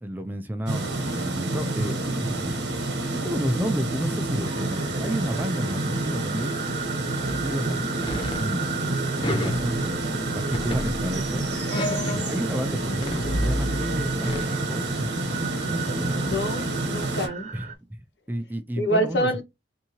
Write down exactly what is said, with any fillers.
lo mencionaba. No, eh, tengo unos nombres que no sé si los conozco. Hay una banda en Argentina también, y los argentinos particulares para eso. Hay una banda, por ejemplo, que se llama No, nunca. Y, y, y Igual bueno, bueno, son,